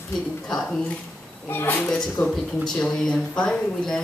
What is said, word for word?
picking cotton, and New Mexico picking chili, and finally we landed